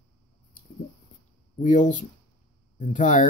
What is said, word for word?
wheels and tires.